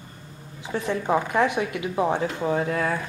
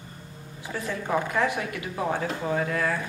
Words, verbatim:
Spesielt bak her, så ikke du bare får eh,